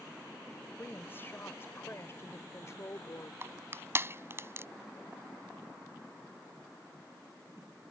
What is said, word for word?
Freeman's shots crashed into the control board.